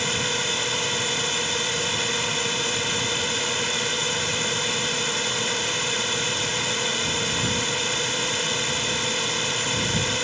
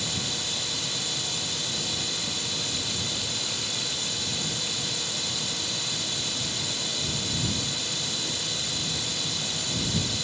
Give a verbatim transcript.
(no speech)